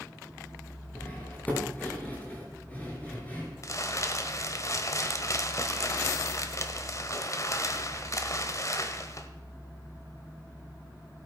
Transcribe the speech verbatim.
(no speech)